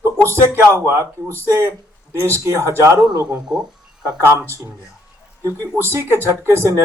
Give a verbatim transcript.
तो उससे क्या हुआ कि उससे देश के हजारों लोगों को का काम छीन गया, क्योंकि उसी के झटके से